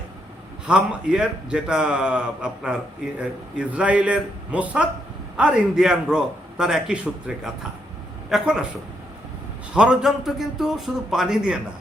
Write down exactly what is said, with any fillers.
হাম ইয়ের যেটা আপনার ইসরায়েলের মোসাদ আর ইন্ডিয়ান র তার একই সূত্রে কথা। এখন আসুন, ষড়যন্ত্র কিন্তু শুধু পানি দিয়ে না,